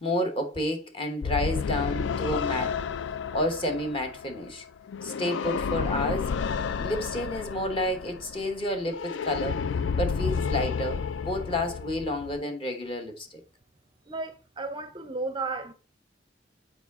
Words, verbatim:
more opaque and dries down to a matte or semi matte finish. Stay put for hours. Lip stain is more like it stains your lip with color but feels lighter. Both last way longer than regular lipstick. Like, I want to know that